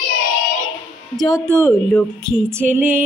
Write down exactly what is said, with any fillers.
যত লক্ষ্মী ছেলে